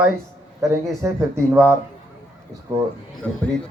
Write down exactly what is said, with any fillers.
करेंगे इसे फिर तीन बार इसको विपरीत